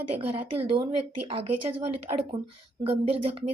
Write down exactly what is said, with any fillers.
घरातील दोन व्यक्ती आगीच्या ज्वालीत अडकून गंभीर जखमी